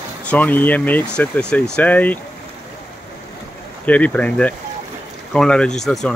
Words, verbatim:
Sony I M X sette sei sei che riprende con la registrazione.